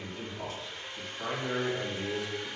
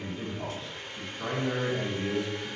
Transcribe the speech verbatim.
in hip hop, the primary ideas